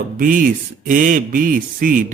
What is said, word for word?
B, A, B, C.